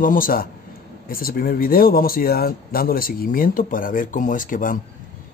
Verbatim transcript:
Vamos a, este es el primer video, vamos a ir dándole seguimiento para ver cómo es que van